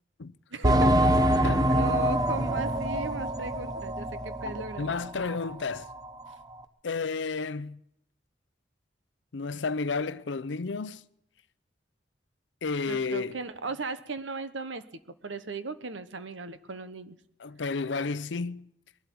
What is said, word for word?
No, ¿cómo así? Más preguntas. Yo sé que puedes Más lograrlo. preguntas. Eh, no es amigable con los niños. Yo creo que Eh, no. O sea, es que no es doméstico, por eso digo que no es amigable con los niños. pero igual y sí.